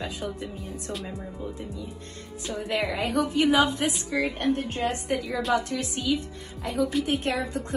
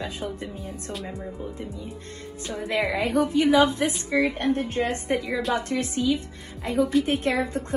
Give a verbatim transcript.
special to me and so memorable to me. So there, I hope you love the skirt and the dress that you're about to receive. I hope you take care of the clothes